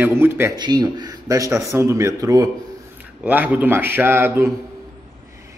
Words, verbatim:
Muito pertinho da estação do metrô Largo do Machado.